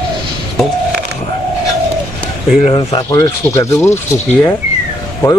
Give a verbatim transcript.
এগুলো তারপরে শুকাতে দেবো, শুকিয়ে